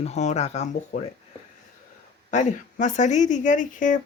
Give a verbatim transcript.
اینها رقم بخوره. بله، مسئله دیگری که